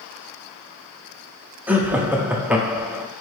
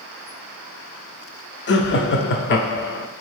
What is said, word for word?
(no speech)